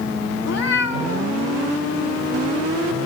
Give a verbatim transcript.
(no speech)